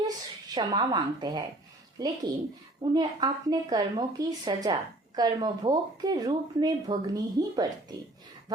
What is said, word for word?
क्षमा मांगते हैं, लेकिन उन्हें अपने कर्मों की सजा कर्मभोग के रूप में भोगनी ही पड़ती।